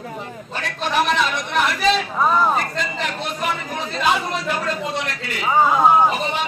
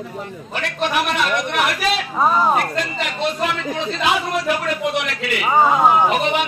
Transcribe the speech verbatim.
অনেক কথা আমার আলোচনা হয়েছে। গোস্বামী তুলসীদাস মধ্যে পড়ে পদ লিখলে ভগবান